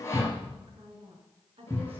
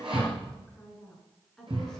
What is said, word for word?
Kinda. At least